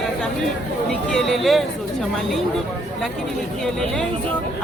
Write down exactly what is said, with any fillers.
Hii ni kielelezo cha Malindi, lakini ni kielelezo